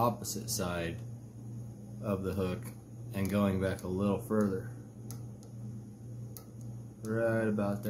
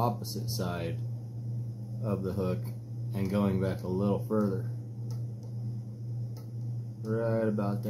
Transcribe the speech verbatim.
opposite side of the hook and going back a little further, right about there.